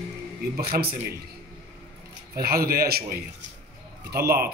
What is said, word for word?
يبقى خمسة مللي، فتحته ضيقه شويه، بيطلع